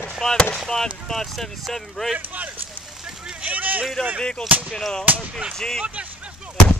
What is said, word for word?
five eight five and five seven seven break. Lead uh, vehicle took an uh, R P G.